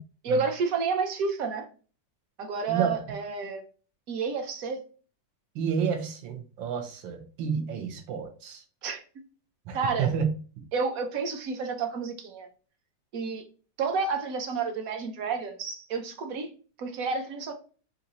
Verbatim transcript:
E agora FIFA nem é mais FIFA, né? Agora Não. é E A F C. E A F C, nossa, E A Sports. Cara, eu, eu penso FIFA, já toca a musiquinha. E toda a trilha sonora do Imagine Dragons eu descobri porque era a trilha sonora